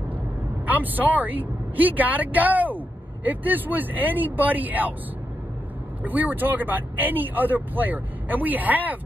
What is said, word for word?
I'm sorry, he gotta go. If this was anybody else, if we were talking about any other player, and we have